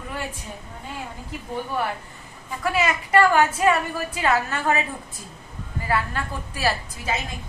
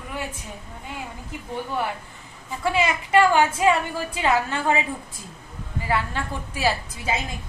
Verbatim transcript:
রয়েছে, মানে মানে কি বলবো আর। এখন একটা বাজে, আমি করছি রান্নাঘরে ঢুকছি, মানে রান্না করতে যাচ্ছি, যাই না